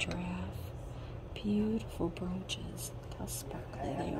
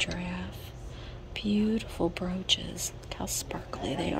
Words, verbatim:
Giraffe. Beautiful brooches. Look how sparkly they are.